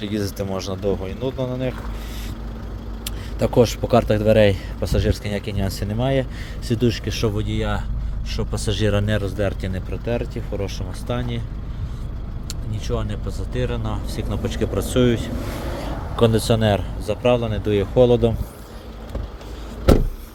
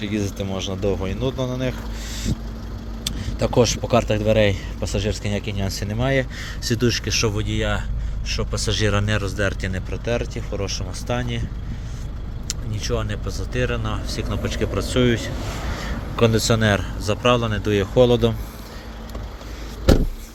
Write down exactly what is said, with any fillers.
Їздити можна довго і нудно на них. Також по картах дверей пасажирських ніяких нюансів немає. Сідушки, що водія, що пасажира, не роздерті, не протерті, в хорошому стані. Нічого не позатирано, всі кнопочки працюють. Кондиціонер заправлений, дує холодом.